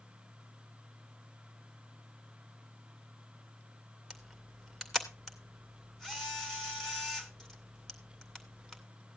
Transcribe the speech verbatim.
(no speech)